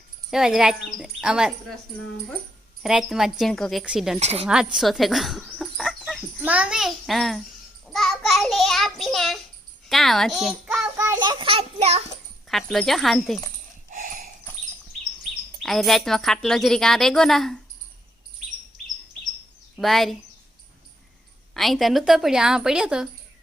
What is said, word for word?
જો આજ રાત અમાર રાતમાં જીણકો એક્સિડન્ટ થયો, હાદસો થયો મમ્મી. હા કાલે આપીને કામ હતી કાલે ખાટલો ખાટલો જો હાંતે આ રાતમાં ખાટલો જરી કાં રેગો ના બારી અહીં તો નતો પડ્યો, આ પડ્યો તો